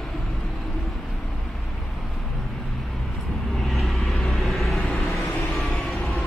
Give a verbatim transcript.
(no speech)